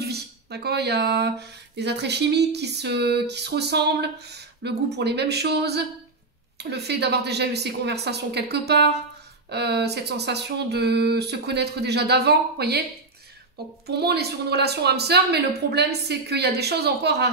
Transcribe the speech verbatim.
vie. D'accord, il y a des attraits chimiques qui se, qui se ressemblent, le goût pour les mêmes choses, le fait d'avoir déjà eu ces conversations quelque part, euh, cette sensation de se connaître déjà d'avant, vous voyez. Donc pour moi, on est sur une relation âme sœur, mais le problème, c'est qu'il y a des choses encore à